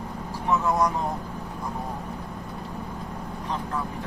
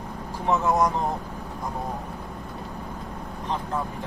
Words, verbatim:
球磨川のあの氾濫みたいな。